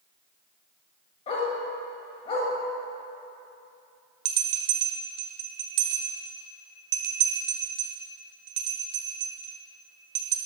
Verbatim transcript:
(no speech)